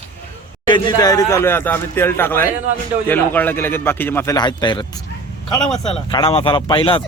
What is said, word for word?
तयारी चालू आहे. आता आम्ही तेल टाकलाय, तेल उकळलं की लगेच बाकीचे मसाले आहेत तयारच. खडा मसाला खडा मसाला पहिलाच